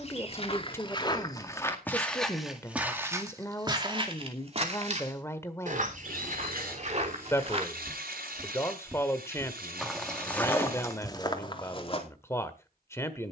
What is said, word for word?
will be attending to at home. Just give me your directions and I will send the men around there right away. Separated. The dogs followed Champion and ran him down that morning about eleven o'clock. Champion